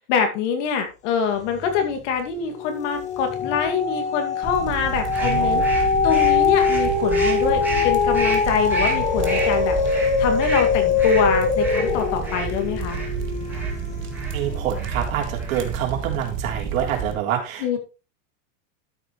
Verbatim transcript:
แบบนี้เนี่ย เอ่อ มันก็จะมีการที่มีคนมากดไลก์ มีคนเข้ามาแบบคอมเมนต์ ตรงนี้เนี่ยมีผลยังไงด้วย เป็นกำลังใจ หรือว่ามีผลในการแบบทำให้เราแต่งตัวในครั้งต่อ ๆ ไปด้วยไหมคะ? มีผลครับ อาจจะเกินคำว่ากำลังใจด้วย อาจจะแบบว่า อืม